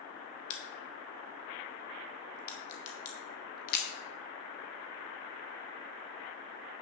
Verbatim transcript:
(no speech)